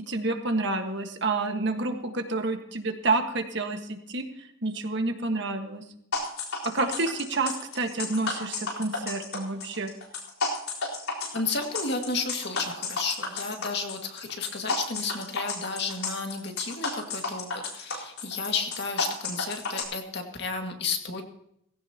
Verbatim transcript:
тебе понравилось, а на группу, которую тебе так хотелось идти, ничего не понравилось. А как ты сейчас, кстати, относишься к концертам вообще? К концертам я отношусь очень хорошо. Я даже вот хочу сказать, что несмотря даже на негативный какой-то опыт, я считаю, что концерты это прям источник